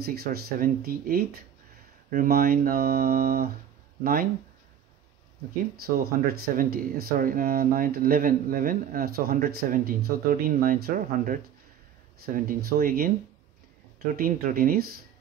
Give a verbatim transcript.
six or seventy-eight, remain uh, nine. Okay, so one hundred seventy, sorry, uh, nine, eleven, eleven, uh, so one hundred seventeen. So thirteen nines are one hundred seventeen. So again thirteen, thirteen is